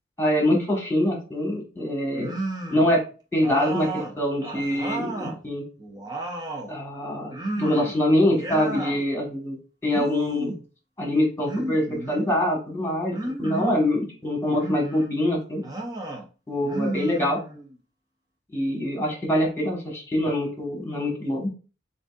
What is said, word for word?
Ah, é muito fofinho, assim, eh, não é pesado na Ah, questão de, aham. assim, Uau! ah, do Hum, relacionamento, sabe? yeah. De, às vezes, tem alguns Ooh. animes que são super Uhum. sexualizados e tudo mais. Tipo, não, Uhum. é, tipo, um romance mais Uhum. bobinho, assim. Ah. Tipo, é bem legal. Hum. E acho que vale a pena você assistir, não é muito, não é muito longo.